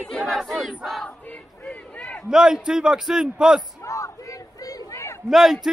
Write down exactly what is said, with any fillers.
Nej til vaccinepas! Nej til